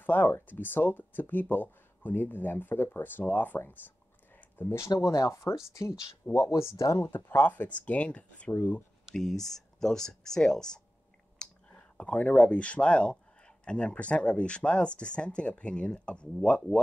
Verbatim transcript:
flour to be sold to people who needed them for their personal offerings. The Mishnah will now first teach what was done with the profits gained through these those sales. According to Rabbi Ishmael, and then present Rabbi Ishmael's dissenting opinion of what was